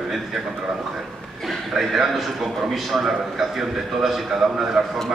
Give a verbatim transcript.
violencia contra la mujer, reiterando su compromiso en la erradicación de todas y cada una de las formas